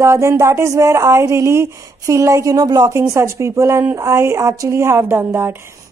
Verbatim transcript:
uh, then that is where I really feel like, you know, blocking such people, and I actually have done that.